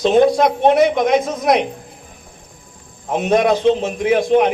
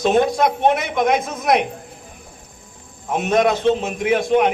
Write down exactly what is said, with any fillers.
समोरचा कोण आहे बघायचंच नाही. आमदार असो, मंत्री असो आणि